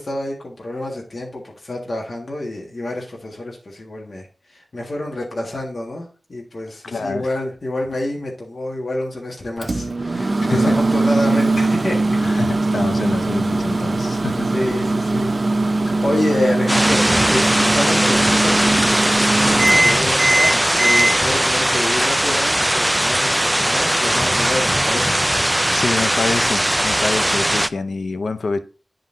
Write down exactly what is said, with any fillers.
estaba ahí con problemas de tiempo porque estaba trabajando y, y varios profesores pues igual me, me fueron retrasando, ¿no? Y pues sí, Claro. igual, igual me ahí me tomó igual un semestre más, desafortunadamente. Estamos en las últimas entonces. Sí, sí, sí. Oye, Alejandro, eh, estamos en el proceso de esta, eh, precisamente de ir rápidamente por temas personales y vamos a ver, ¿te parece? Sí, me parece, me parece, Cristian, y buen provecho.